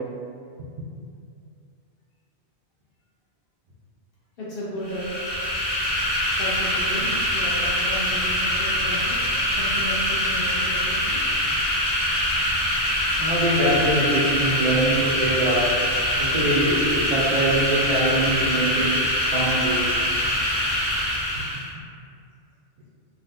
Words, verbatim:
It's a good uh, topic today. We are talking about managing relationship and financial communication. Now we value education, learning to share our activities, such as traveling to countries, families.